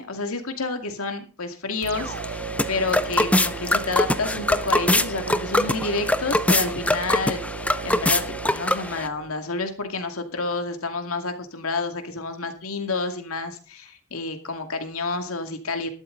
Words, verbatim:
O sea, sí he escuchado que son, pues, fríos, pero que como que si te adaptas un poco a ellos, o sea, como que son muy directos, pero al final, en verdad, tipo, no son mala onda, solo es porque nosotros estamos más acostumbrados a que somos más lindos y más, eh, como cariñosos y cálidos.